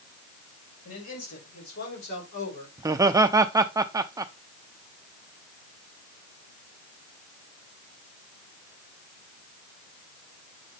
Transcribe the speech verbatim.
In an instant, it swung himself over.